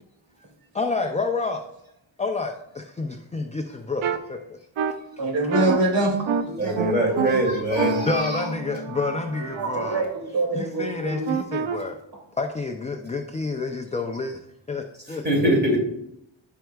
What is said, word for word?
All right, raw raw. All right. You get it, bro. On that real right now? That's crazy, man. Dog, that nigga, bro, that nigga, bro. He said that shit, said, bro. My kids, good, good kids, they just don't listen.